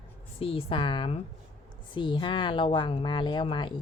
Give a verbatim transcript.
สี่สามสี่ห้าระวังมาแล้วมาอีก